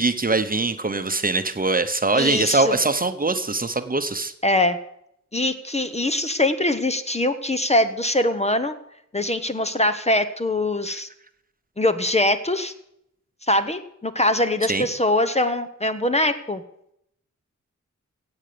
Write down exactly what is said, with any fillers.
e que vai vir comer você, né? Tipo, é só, gente, é só, é Isso. só são gostos, são só gostos. É. E que isso sempre existiu, que isso é do ser humano, da gente mostrar afetos em objetos, sabe? No caso ali das Sim. pessoas, é um, é um boneco.